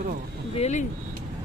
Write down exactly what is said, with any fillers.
Really?